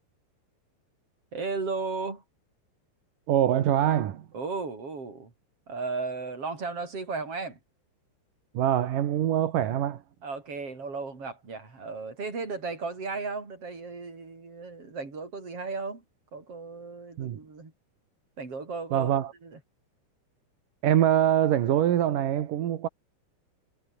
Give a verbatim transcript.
Hello, Ồ, em chào anh. ồ, ồ, ờ, long time no see, khỏe không em? Vâng, em cũng ờ, khỏe lắm ạ. Ok, lâu lâu không gặp nhỉ. Ờ, thế thế đợt này có gì hay không? Đợt này ờ, rảnh rỗi có gì hay không? Có có Ừ. rảnh rỗi có Vâng, có vâng. Em ờ, rảnh rỗi dạo này em cũng qua